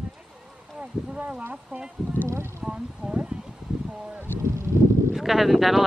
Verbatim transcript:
Alright, this is our last horse, horse on course for the... This guy hasn't done a lot.